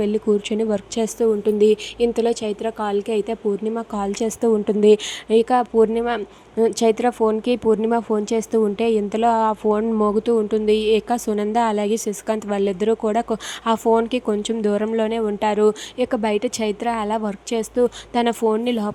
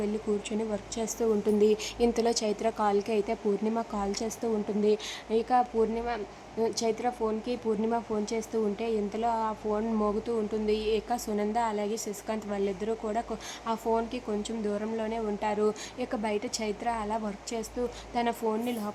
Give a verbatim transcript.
వెళ్ళి కూర్చొని వర్క్ చేస్తూ ఉంటుంది. ఇంతలో చైత్ర కాల్కి అయితే పూర్ణిమ కాల్ చేస్తూ ఉంటుంది. ఇక పూర్ణిమ చైత్ర ఫోన్కి పూర్ణిమ ఫోన్ చేస్తూ ఉంటే ఇంతలో ఆ ఫోన్ మోగుతూ ఉంటుంది. ఇక సునంద అలాగే శశికాంత్ వాళ్ళిద్దరూ కూడా ఆ ఫోన్కి కొంచెం దూరంలోనే ఉంటారు. ఇక బయట చైత్ర అలా వర్క్ చేస్తూ తన ఫోన్ని